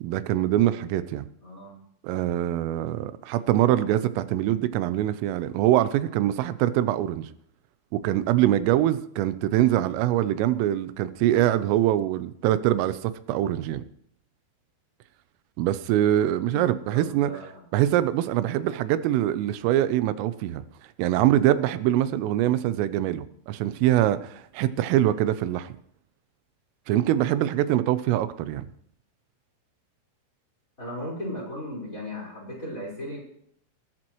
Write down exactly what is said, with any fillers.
ده كان من ضمن الحاجات يعني. آه حتى مره الجائزه بتاعت مليون دي كان عاملين فيها اعلان، وهو على فكره كان مصاحب تلات ارباع اورنج. وكان قبل ما يتجوز كانت تنزل على القهوه اللي جنب ال- كانت تلاقيه قاعد هو والتلات ارباع الصف بتاع اورنج يعني. بس آه، مش عارف، بحس ان بحس أنا- بص انا بحب الحاجات اللي, اللي شويه ايه متعوب فيها. يعني عمرو دياب بحب له مثلا اغنيه مثلا زي جماله، عشان فيها حته حلوه كده في اللحن. فيمكن بحب الحاجات اللي متعوب فيها اكتر يعني. انا ممكن اكون يعني حبيت العسيلي